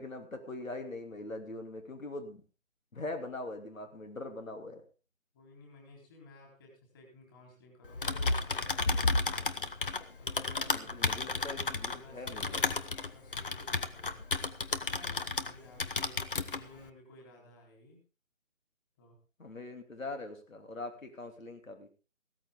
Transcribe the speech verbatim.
लेकिन अब तक कोई आई नहीं महिला जीवन में, क्योंकि वो भय बना हुआ है, दिमाग में डर बना हुआ है। कोई नहीं मनीष जी, मैं आपकी अच्छे से एक दिन काउंसलिंग करूंगा। मुझे लगता है कि जरूरत है मुझे। जीवन में कोई राधा आएगी तो हमें इंतजार है उसका और आपकी काउंसलिंग का भी।